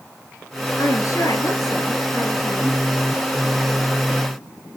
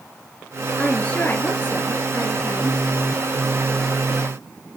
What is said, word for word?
I'm sure I hope so, cried Penny.